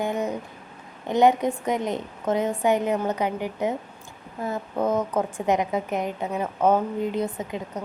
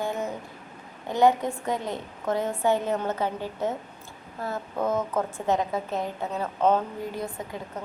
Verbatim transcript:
എല്ലാവർക്കും സുഖമല്ലേ? കുറേ ദിവസമായില്ലേ നമ്മൾ കണ്ടിട്ട്. അപ്പോൾ കുറച്ച് തിരക്കൊക്കെ ആയിട്ട് അങ്ങനെ ഓൺ വീഡിയോസൊക്കെ എടുക്കാൻ